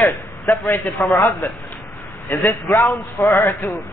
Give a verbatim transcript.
separated from her husband. Is this grounds for her to